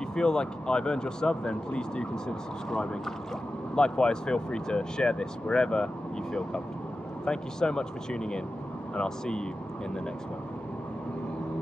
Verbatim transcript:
If you feel like I've earned your sub, then please do consider subscribing. Likewise, feel free to share this wherever you feel comfortable. Thank you so much for tuning in, and I'll see you in the next one.